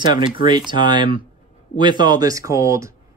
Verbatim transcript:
having a great time with all this cold.